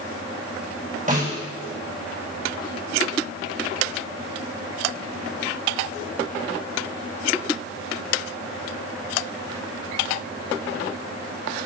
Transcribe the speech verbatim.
(no speech)